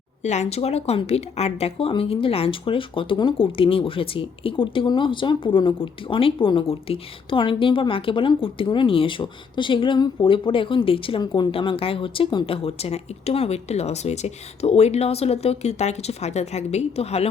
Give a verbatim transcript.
Lunch করা complete. আর দেখো আমি কিন্তু লাঞ্চ করে কতগুলো কুর্তি নিয়ে বসেছি। এই কুর্তিগুলো হচ্ছে আমার পুরনো কুর্তি, অনেক পুরনো কুর্তি। তো অনেক দিন পর মাকে বললাম কুর্তিগুলো নিয়ে এসো। তো সেগুলো আমি পরে পরে এখন দেখছিলাম কোনটা আমার গায়ে হচ্ছে কোনটা হচ্ছে না। একটু আমার ওয়েটটা লস হয়েছে। তো ওয়েট লস হলে তো তার কিছু ফায়দা থাকবেই। তো ভালো